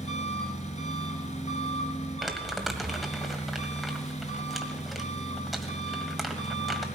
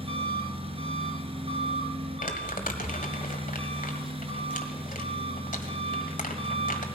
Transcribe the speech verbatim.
(no speech)